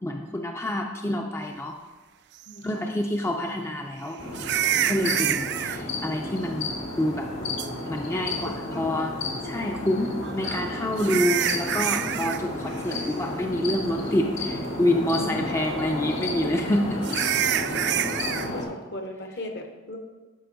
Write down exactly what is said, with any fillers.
เหมือนคุณภาพที่เราไปเนาะด้วยประเทศที่เขาพัฒนาแล้วก็เลยเป็นอะไรที่มันดูแบบมันง่ายกว่าพอใช่คุ้มในการเข้าดูแล้วก็พอจบคอนเสิร์ตดูว่าไม่มีเรื่องรถติดวินมอไซค์แพงอะไรอย่างนี้ไม่มีเลยควรเป็นประเทศแบบ